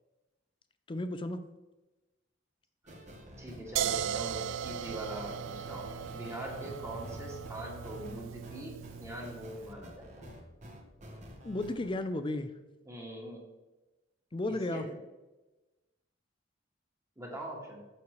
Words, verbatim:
तुम ही पूछो ना। ठीक है, चलो इजी वाला मैं पूछता हूँ। बिहार के कौन से स्थान को बुद्ध की ज्ञान भूमि माना जाता है? बुद्ध की ज्ञान भूमि? हम्म बोध किसके? गया। बताओ ऑप्शन।